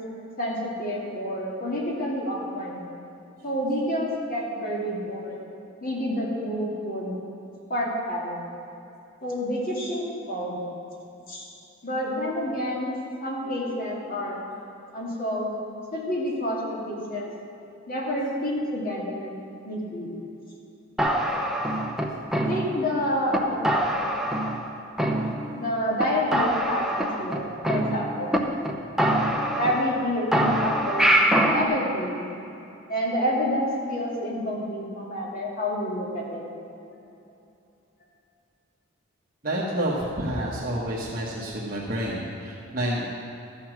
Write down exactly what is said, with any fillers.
sensitive, or politically awkward. So details kept very more. Maybe the truth would spark panic. So they keep things solved. But then again, some cases are unsolved simply because the pieces never fit together neatly. I think the the dialogue has issue. For example, every theory matters in every proof, and the evidence feels incomplete no matter how you look at it. Diet Love has always messes with my brain. Nine